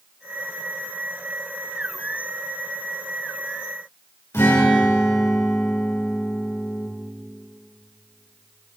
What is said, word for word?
(no speech)